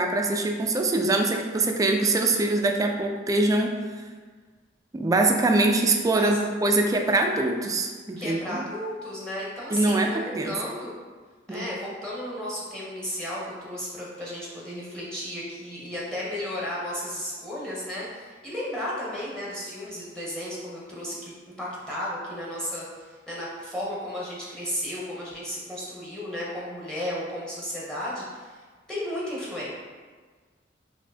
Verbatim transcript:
para assistir com seus filhos, a não ser que você queira que seus filhos daqui a pouco estejam basicamente explorando coisa que é para adultos. Que é para adultos, né? Então, assim, não é para criança. É, voltando no nosso tema inicial que eu trouxe para a gente poder refletir aqui e até melhorar nossas escolhas, né? E lembrar também, né, dos filmes e dos desenhos, como eu trouxe, que impactaram aqui na nossa, né, na forma como a gente cresceu, como a gente se construiu, né, como mulher ou como sociedade, tem muita influência.